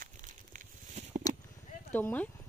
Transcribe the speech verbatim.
Tung á.